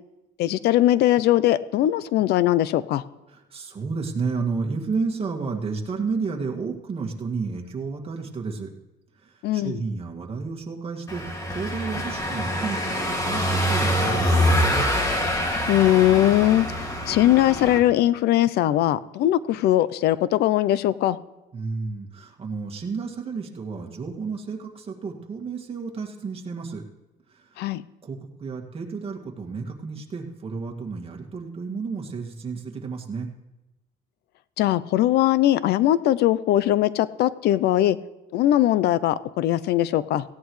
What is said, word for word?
デジタルメディア上でどんな存在なんでしょうか？そうですね。あの、インフルエンサーはデジタルメディアで多くの人に影響を与える人です。商うん。品や話題を紹介して、行動や組織のアカウントを広める人が多いです。うーん。信頼されるインフルエンサーはどんな工夫をしていることが多いんでしょうか？うん。あの、信頼される人は情報の正確さと透明性を大切にしています。はい。広告や提供であることを明確にして、フォロワーとのやり取りというものも誠実に続けてますね。じゃあ、フォロワーに誤った情報を広めちゃったっていう場合、どんな問題が起こりやすいんでしょうか？